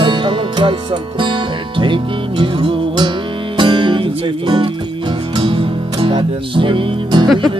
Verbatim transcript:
I'm gonna tell you something. They're taking you away. I didn't say